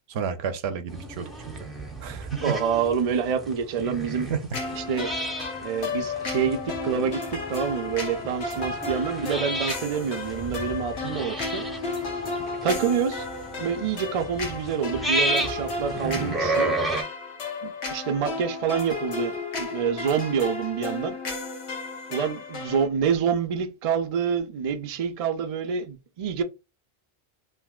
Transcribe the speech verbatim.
Sonra arkadaşlarla gidip içiyorduk çünkü. Oha oğlum öyle hayatım geçer lan bizim işte e, biz şeye gittik, klaba gittik, tamam mı, böyle dans dans bir yandan, bir de ben dans edemiyorum, yanımda benim hatun da var işte. Takılıyoruz, böyle iyice kafamız güzel oldu, güzel şartlar kavurmuş, işte makyaj falan yapıldı, e, zombi oldum bir yandan. Ulan zom ne zombilik kaldı, ne bir şey kaldı, böyle iyice